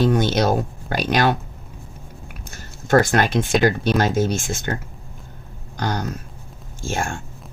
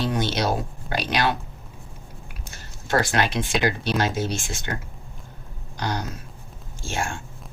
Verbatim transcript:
extremely ill right now. The person I consider to be my baby sister. Um, yeah.